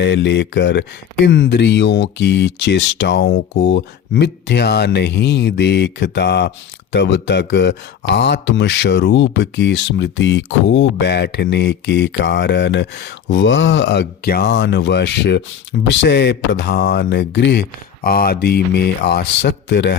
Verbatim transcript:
लेकर इंद्रियों की चेष्टाओं को मिथ्या नहीं देखता, तब तक आत्मस्वरूप की स्मृति खो बैठने के कारण वह अज्ञानवश विषय प्रधान गृह आदि में आसक्त रह